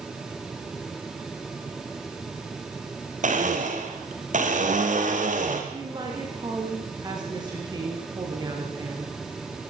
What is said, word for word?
"Would you like it, Holmes?" asked Mister T, holding out his hand.